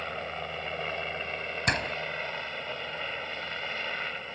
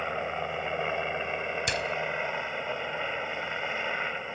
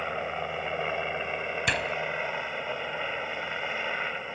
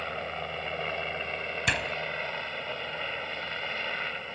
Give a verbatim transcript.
(no speech)